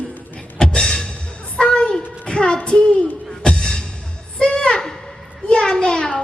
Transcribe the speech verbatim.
สร้อยขาดที่เสื้อยาแนว